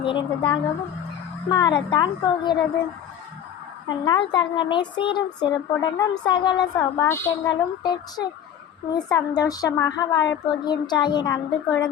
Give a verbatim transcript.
நிறைந்ததாகவும் மாறத்தான் போகிறது. அன்னால் தங்கமே சீரும் சிறப்புடனும் சகல சௌபாக்கியங்களும் பெற்று நீ சந்தோஷமாக வாழப்போகின்றாய் என் அன்பு குழந்தை.